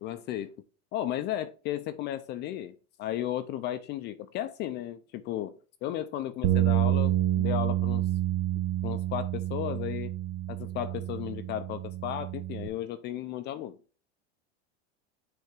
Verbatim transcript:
Eu aceito. Oh, mas é, porque você começa ali, aí o outro vai e te indica. Porque é assim, né? Tipo, eu mesmo, quando eu comecei a dar aula, eu dei aula para uns, pra uns quatro pessoas, aí essas quatro pessoas me indicaram para outras quatro, enfim, aí hoje eu tenho um monte de aluno.